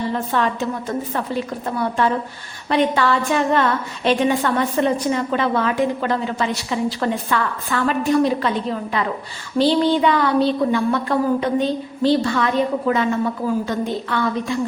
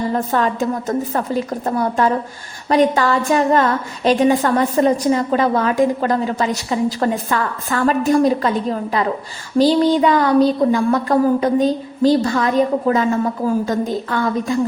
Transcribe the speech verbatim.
అలా సాధ్యమవుతుంది, సఫలీకృతం అవుతారు. మరి తాజాగా ఏదైనా సమస్యలు వచ్చినా కూడా వాటిని కూడా మీరు పరిష్కరించుకునే సా సామర్థ్యం మీరు కలిగి ఉంటారు. మీ మీద మీకు నమ్మకం ఉంటుంది, మీ భార్యకు కూడా నమ్మకం ఉంటుంది. ఆ విధంగా